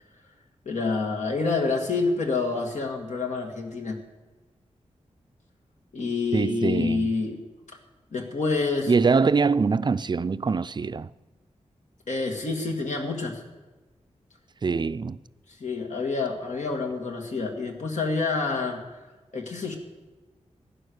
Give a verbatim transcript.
Era, era de Brasil, pero hacía un programa en Argentina. Sí, sí. Y Y después, ella no tenía como una canción muy conocida. eh, sí, sí, tenía muchas. Sí. Sí, había, había una muy conocida. Y después había, eh, qué sé yo,